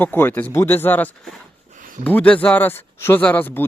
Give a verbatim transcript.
Спокойтесь, буде зараз, буде зараз, що зараз буде?